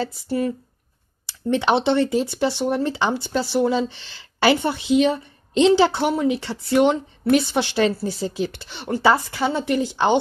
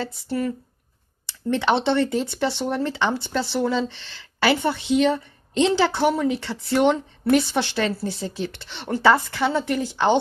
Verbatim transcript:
mit Autoritätspersonen, mit Amtspersonen, einfach hier in der Kommunikation Missverständnisse gibt. Und das kann natürlich auch